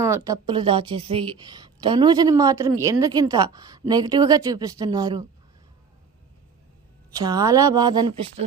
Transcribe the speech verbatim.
తప్పులు దాచేసి తనూజని మాత్రం ఎందుకింత నెగిటివ్గా చూపిస్తున్నారు? చాలా బాధ అనిపిస్తుంది.